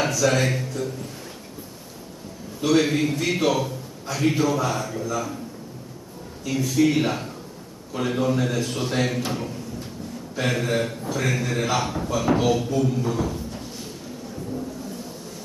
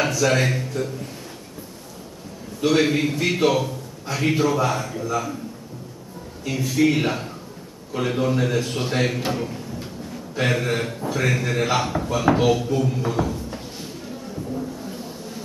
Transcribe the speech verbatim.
Nazareth, dove vi invito a ritrovarla in fila con le donne del suo tempo per prendere l'acqua, o bumbolo